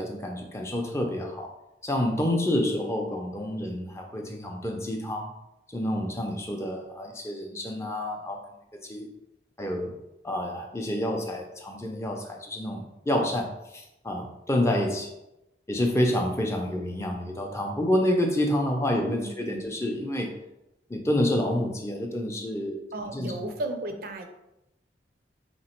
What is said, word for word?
感觉感受特别好。像冬至的时候，广东人还会经常炖鸡汤，就那种像你说的啊一些人参啊，然后那个鸡，还有啊、呃、一些药材，常见的药材就是那种药膳啊炖在一起，也是非常非常有营养的一道汤。不过那个鸡汤的话有个缺点，就是因为你炖的是老母鸡啊，这炖的是哦，油分会大一